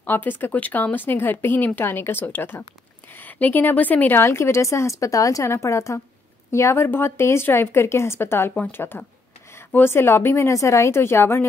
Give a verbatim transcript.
Office का कुछ काम उसने घर पे ही निपटाने का सोचा था, लेकिन अब उसे मिराल की वजह से अस्पताल जाना पड़ा था। यावर बहुत तेज़ ड्राइव करके अस्पताल पहुंचा था। वो उसे लॉबी में नजर आई तो यावर ने